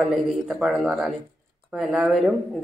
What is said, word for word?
അല്ല ഇത് ഈത്തപ്പഴം എന്ന് പറഞ്ഞാൽ. അപ്പോൾ എല്ലാവരും